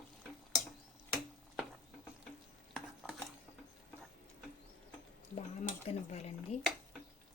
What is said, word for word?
బాగా మగ్గనివ్వాలండి.